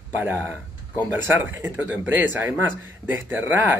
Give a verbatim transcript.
para conversar dentro de tu empresa. Es más, desterrar